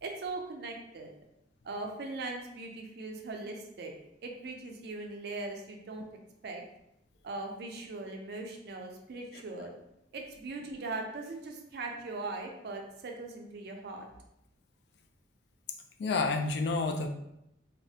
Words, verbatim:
It's all connected. Uh, Finland's beauty feels holistic. It reaches you in layers you don't expect, uh, visual, emotional, spiritual. It's beauty that doesn't just catch your eye but settles into your heart. Yeah, and you know the